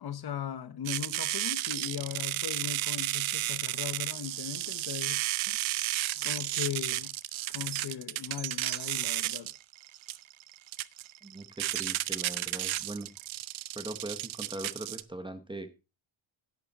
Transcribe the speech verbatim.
O sea, no, nunca fuimos y, y ahora pues me comentas que está cerrado permanentemente, entonces como que, como que mal, mal ahí, la verdad. Mm, Qué triste, la verdad. Bueno, pero puedes encontrar otro restaurante